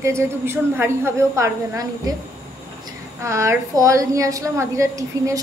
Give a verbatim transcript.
যেহেতু ভীষণ ভারী হবে, ও পারবে না নিতে। আর ফল নিয়ে আসলাম আদিরার টিফিনের